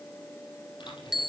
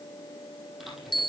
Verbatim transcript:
(no speech)